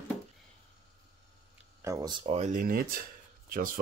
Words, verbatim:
I was oiling it just for